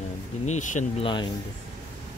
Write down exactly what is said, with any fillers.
Venetian blind.